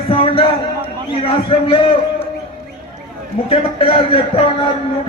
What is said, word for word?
ఈ రాష్ట్రంలో ముఖ్యమంత్రి గారు చెప్తా ఉన్నారు